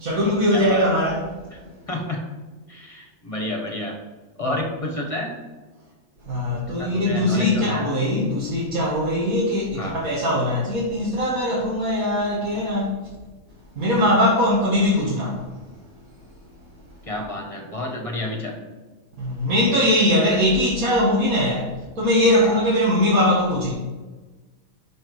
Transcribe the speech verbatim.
Schedule भी हो जाएगा हमारा। बढ़िया बढ़िया। और कुछ होता है? हाँ तो ये दूसरी इच्छा हो गई, दूसरी इच्छा हो गई है कि इतना पैसा होना चाहिए। तीसरा मैं रखूंगा यार कि है ना, मेरे माँ बाप को हम कभी भी कुछ ना। क्या बात है, बहुत बढ़िया विचार। मेन तो यही है, अगर एक ही इच्छा होगी ना यार तो मैं ये रखूंगा कि मेरे मम्मी पापा को कुछ